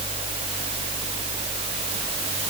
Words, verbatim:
(no speech)